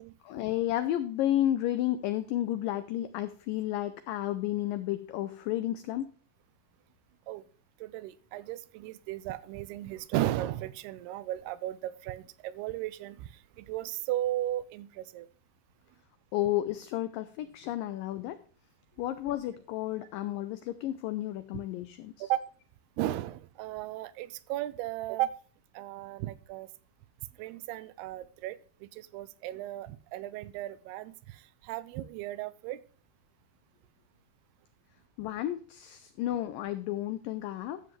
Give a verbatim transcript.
Hey, have you been reading anything good lately? I feel like I have been in a bit of reading slump. Oh, totally. I just finished this uh, amazing historical fiction novel about the French Revolution. It was so impressive. Oh, historical fiction, I love that. What was it called? I'm always looking for new recommendations. Uh, it's called the uh, like uh, Screams and uh, Thread, which is was Ele- Elevator Vance. Have you heard of it? Once? No, I don't think I have.